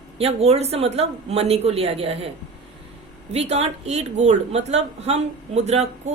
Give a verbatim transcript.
या गोल्ड से मतलब मनी को लिया गया है। वी कांट ईट गोल्ड मतलब हम मुद्रा को